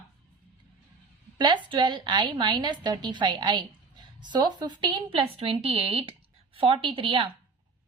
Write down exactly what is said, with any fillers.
plus twelve i minus thirty-five i. So fifteen plus twenty-eight, forty-three.